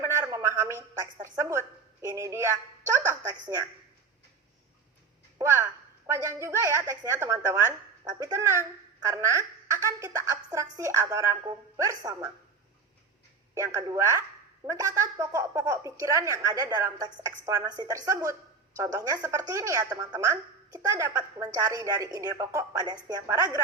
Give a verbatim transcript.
benar memahami teks tersebut. Ini dia contoh teksnya. Wah, panjang juga ya teksnya teman-teman. Tapi tenang, karena akan kita abstraksi atau rangkum bersama. Yang kedua, mencatat pokok-pokok pikiran yang ada dalam teks eksplanasi tersebut. Contohnya seperti ini ya teman-teman. Kita dapat mencari dari ide pokok pada setiap paragraf.